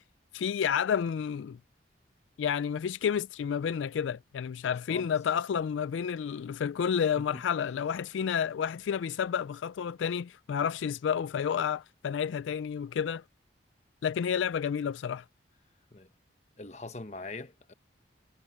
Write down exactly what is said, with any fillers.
في عدم، يعني مفيش كيمستري ما بيننا كده، يعني مش عارفين خالص. نتأقلم ما بين ال... في كل مرحلة. لو واحد فينا واحد فينا بيسبق بخطوة، التاني ما يعرفش يسبقه فيقع، فنعيدها تاني وكده. لكن هي لعبة جميلة بصراحة. اللي حصل معايا